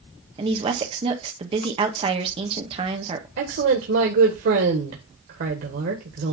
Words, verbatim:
And these Wessex nooks, the busy outsiders' ancient times, are... Excellent, my good friend, cried the lark, exultingly.